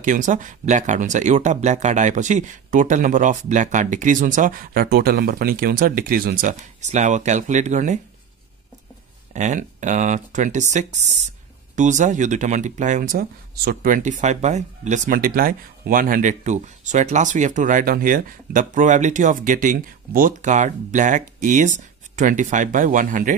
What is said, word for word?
के हुन्छ black card हुन्छ एउटा ब्ल्याक कार्ड आएपछि total number of black card decrease हुन्छ र टोटल नम्बर पनि के हुन्छ डिक्रिज हुन्छ यसलाई अब क्याल्कुलेट गर्ने एन्ड ट्वेन्टी सिक्स टू जा यो दुईटा मल्टिप्लाई हुन्छ so twenty five by let's multiply one hundred two so at last we have to write down here the probability of getting both card black is twenty-five by one hundred